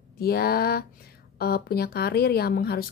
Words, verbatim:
dia uh, punya karir yang mengharuskan